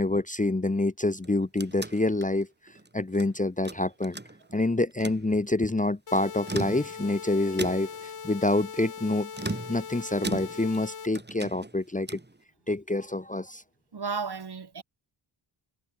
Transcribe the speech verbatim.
never seen the nature's beauty, the real life adventure that happened. And in the end, nature is not part of life, nature is life. Without it, no nothing survives. We must take care of it like it take care of us. Wow, I mean,